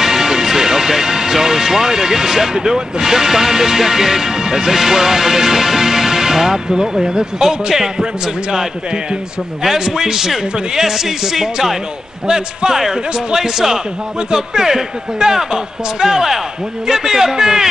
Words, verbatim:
You couldn't see it. Okay. So, Swanee, they're getting set to do it the fifth time this decade as they square off on this one. Absolutely, and this is the okay, Crimson Tide fans, as we shoot for the S E C title, let's fire this place up with a big Bama spell out. Give me a B!